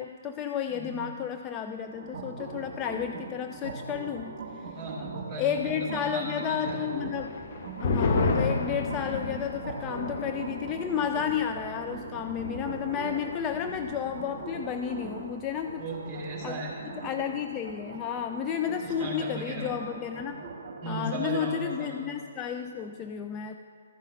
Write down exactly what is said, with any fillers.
तो फिर वही है, दिमाग थोड़ा ख़राब ही रहता है, तो सोचा थोड़ा प्राइवेट की तरफ स्विच कर लूँ। एक डेढ़ साल हो गया था तो मतलब हाँ, तो एक डेढ़ साल हो गया था तो फिर काम तो कर ही रही थी, लेकिन मज़ा नहीं आ रहा यार उस काम में भी ना। मतलब मैं मेरे को लग रहा है मैं जॉब वॉब के लिए बनी नहीं हूँ, मुझे ना कुछ कुछ अलग ही चाहिए। हाँ, मुझे मतलब सूट नहीं कर रही जॉब वगैरह ना। हाँ, तो मैं सोच रही हूँ बिजनेस का ही सोच रही हूँ मैं।